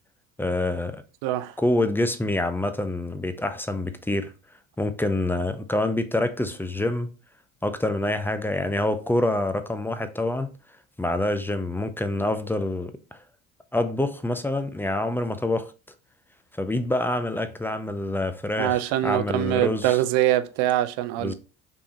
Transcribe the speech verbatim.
آه، صح. قوة جسمي عامة بقيت أحسن بكتير. ممكن آه، كمان بيتركز في الجيم أكتر من أي حاجة. يعني هو الكورة رقم واحد طبعا، بعدها الجيم. ممكن أفضل أطبخ مثلا، يعني عمري ما طبخت، فبقيت بقى أعمل أكل، أعمل فراخ، عشان أعمل مهتم رز. بالتغذية بتاع عشان اه بز-